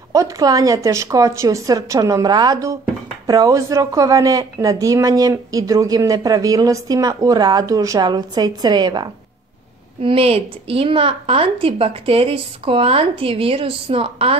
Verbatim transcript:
Otklanja teškoće u srčanom radu prouzrokovane nadimanjem i drugim nepravilnostima u radu želuca i creva. Med ima antibakterijsko, antivirusno,